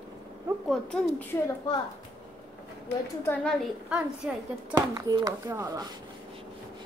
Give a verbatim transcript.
如果正确的话，我就在那里按下一个赞给我就好了。